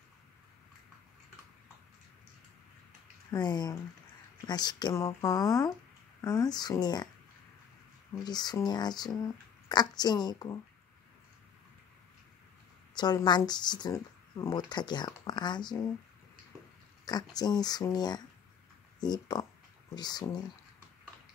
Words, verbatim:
아유, 맛있게 먹어. 어, 순이야. 우리 순이 아주 깍쟁이고 절 만지지도 못하게 하고 아주 깍쟁이 순이야. 이뻐 우리 순이.